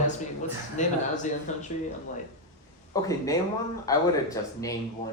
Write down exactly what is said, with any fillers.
Ask me what's name an ASEAN country. I'm like, okay, name one. I would have just named one.